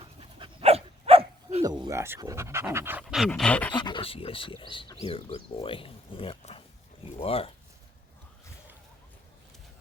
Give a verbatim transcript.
Hello, rascal. Yes, yes, yes, yes. You're a good boy. Yeah, you are.